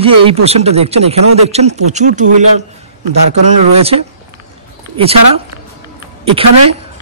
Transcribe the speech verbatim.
যে এই পোর্শনটা দেখছেন, এখানেও দেখছেন প্রচুর টু হুইলার দাঁড় করানো রয়েছে। এছাড়া এখানে